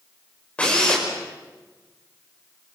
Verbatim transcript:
(no speech)